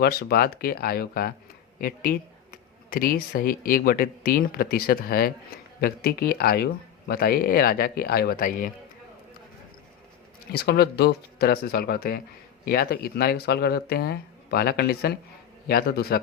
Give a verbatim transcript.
वर्ष बाद के आयु का तिरासी सही एक बटे तीन प्रतिशत है। व्यक्ति की आयु बताइए, राजा की आयु बताइए। इसको हम लोग दो तरह से सॉल्व करते हैं, या तो इतना सॉल्व कर सकते हैं पहला कंडीशन, या तो दूसरा